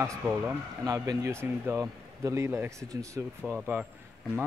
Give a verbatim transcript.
Last bowler, and I've been using the the Lila Exigent suit for about a month.